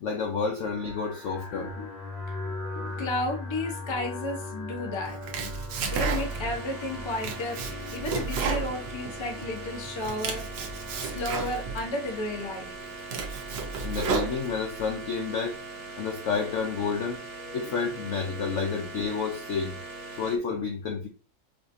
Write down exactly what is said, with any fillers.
Like the world suddenly got softer. Cloudy skies do that. They make everything quieter. Even a busy road feels like little shower, slower under the grey light. In the evening, when the sun came back and the sky turned golden, it felt magical, like the day was saying, sorry for being confused.